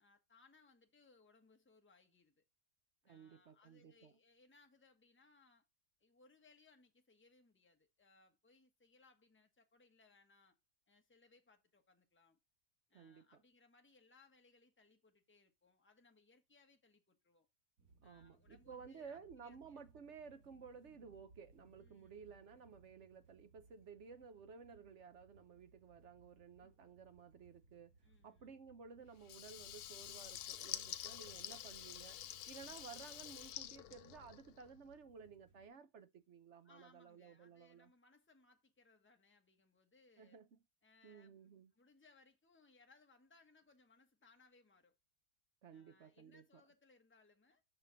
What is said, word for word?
அ தானா வந்துட்டு உடம்பு சோர்வாகிருது. அ கண்டிப்பா, அது கண்டிப்பா. எ என்ன ஆகுது அப்டின்னா, ஒரு வேலையும் அன்னைக்கு செய்யவே முடியாது. அ போய் செய்யலாம் அப்டின்னு நெனச்சா கூட, இல்ல வேணாம். அ செல்லவே பார்த்துட்டு உட்காந்துக்கலாம். அ கண்டிப்பா. அப்டிங்கிற மாரி எல்லா வேலைகளையும் தள்ளி போட்டுட்டே இருப்போம். அது நம்ம இயற்கையாவே தள்ளி போட்டுருவோம். அ ஆமா. உடம்பு இப்போ வந்து வந்து நம்ம அசையறதே மட்டுமே இருக்கும் பொழுது இது ஓகே. நம்மளுக்கு ம். முடியலன்னா நம்ம வேலைகள தள்ளி இப்ப சி திடீர்னு உறவினர்கள் யாராவது நம்ம வீட்டுக்கு வர்றாங்க. ஒரு ரெண்டு நாள் ம். தங்குற மாதிரி இருக்கு. ம், ம். அப்படிங்கும் பொழுது நம்ம உடல் வந்து சோர்வா இருக்கு இருந்துச்சுன்னா, நீங்க என்ன பண்ணுவீங்க? இல்லன்னா வர்றாங்கன்னு முன்கூட்டியே தெரிஞ்சா, அதுக்கு தகுந்த மாரி உங்கள நீங்க தயார்படுத்திக்குவீங்களா? ஆ ஆமாங்க. மனதளவுல, உடல் அது அளவுல? நம்ம மனச மாத்திக்கிறது தானே அப்டிங்கும்போது, அ ம், ம், ம். முடிஞ்ச வரைக்கும் யாராவது வந்தாங்கன்னா கொஞ்சம் மனசு தானாவே மாறும். அ கண்டிப்பா, என்ன கண்டிப்பா. சோகத்துல இருந்தாலுமே